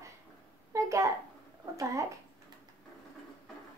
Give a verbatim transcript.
I get, what the heck?